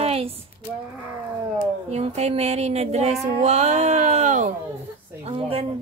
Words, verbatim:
Guys, wow. Yung kay Mary na dress. Wow! wow. Ang ganda.